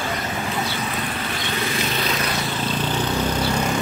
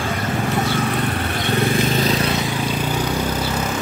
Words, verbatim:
(no speech)